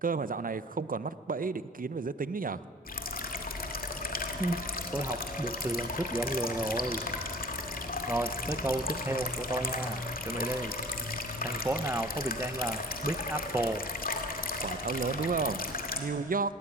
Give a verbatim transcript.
Cơ mà dạo này không còn mắc bẫy định kiến về giới tính nữa nhở? Ừ, tôi học được từ lần trước bị ông lừa rồi. Rồi, tới câu tiếp theo của tôi nha. Chuẩn bị đi. Thành phố nào có biệt danh là Big Apple? Quả táo lớn đúng không? New York.